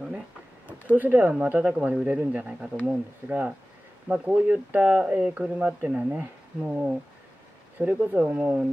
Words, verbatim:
よね。そうすれば瞬く間に売れるんじゃないかと思うんですが、まあ、こういった、えー、車っていうのはね、もうそれこそもう